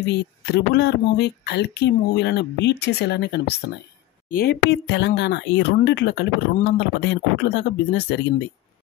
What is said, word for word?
ఇవి triple R movie, కల్కి మూవీలను beat చేసేలానే కనిపిస్తున్నాయి. ఏపీ, తెలంగాణ ఈ రెండిట్లో కలిపి రెండు వందల పదిహేను కోట్ల దాకా బిజినెస్ జరిగింది.